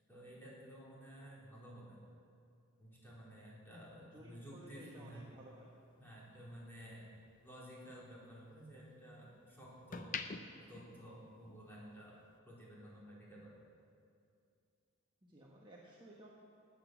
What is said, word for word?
তো এটা দিলেও মনে হয় ভালো হবে। জিনিসটা মানে একটা মানে জরিপ করলে যুক্তির, এটা অনেক ভালো হয়। হ্যাঁ একটা মানে লজিক্যাল ব্যাপার হবে, যে একটা শক্ত তথ্য বহুল একটা প্রতিবেদন আমরা দিতে পারি। জি, আমাদের একশো এটা